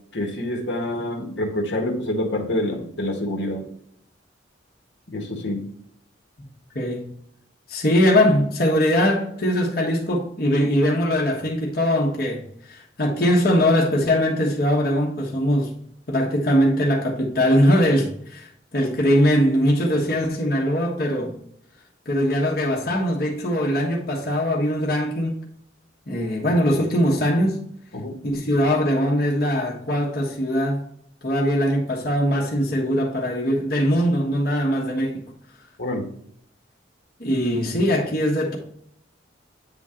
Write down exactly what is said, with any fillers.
que sí está reprochable, pues es la parte de la, de la seguridad. Y eso sí. Ok. Sí, bueno, seguridad, dices Jalisco, y, ve- y vemos lo de la finca y todo, aunque aquí en Sonora, especialmente en Ciudad Obregón, pues somos prácticamente la capital, ¿no? del, del crimen. Muchos decían Sinaloa, pero, pero ya lo rebasamos. De hecho, el año pasado había un ranking, eh, bueno, los últimos años, Ojo. y Ciudad Obregón es la cuarta ciudad, todavía el año pasado, más insegura para vivir del mundo, no nada más de México. Órale. Y sí, aquí es de todo.